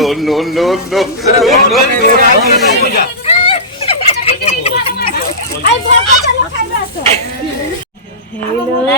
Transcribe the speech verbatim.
No, no, no, no. Hello.